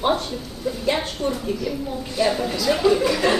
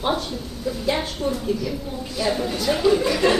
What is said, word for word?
Maç yapıp bir genç grup gibi ya böyle